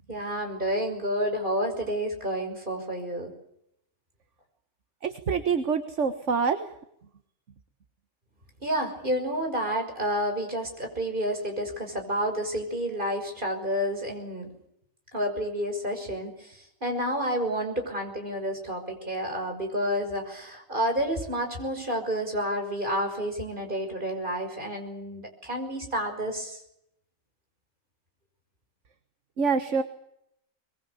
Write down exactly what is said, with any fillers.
Yeah, I'm doing good. How was the days going for for you? It's pretty good so far. Yeah, you know that uh, we just uh, previously discussed about the city life struggles in our previous session, and now I want to continue this topic here uh, because uh, uh, there is much more struggles where we are facing in a day-to-day life. And can we start this? Yeah, sure.